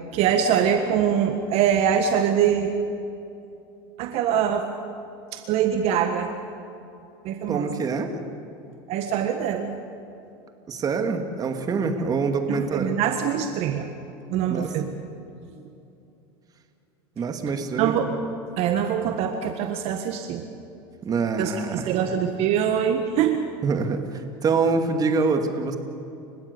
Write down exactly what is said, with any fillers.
Que é a história com é, a história de aquela Lady Gaga. Bem famosa. Como que é? É a história dela. Sério? É um filme ou um documentário? É um Nasce uma Estrela, o nome Nossa. do filme. Nasce uma Estrela? Não vou, é, não vou contar porque é pra você assistir. Não. Eu sei que você gosta de filme. Então, diga outro que você